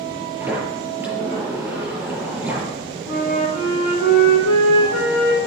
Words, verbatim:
(no speech)